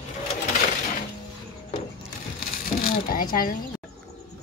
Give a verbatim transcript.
Tại sao nó